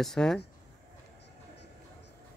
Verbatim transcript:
है